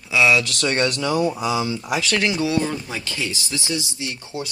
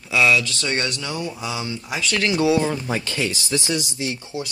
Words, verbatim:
Uh, just so you guys know, um, I actually didn't go over my case. This is the Corsair